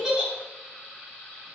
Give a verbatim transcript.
(no speech)